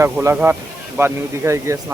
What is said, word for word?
ঘোলাঘাট বা নিউ দীঘায় গিয়ে